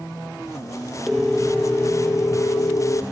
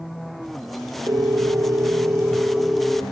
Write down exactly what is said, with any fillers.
(no speech)